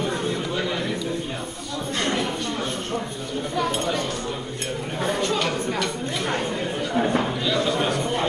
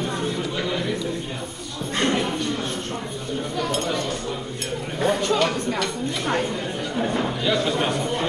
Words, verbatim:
Что без мяса? Не знаю.